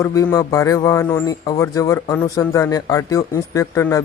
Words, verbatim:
મોરબીમાં ભારે વાહનોની અવરજવર અનુસંધાને આરટીઓ ઇન્સ્પેક્ટરના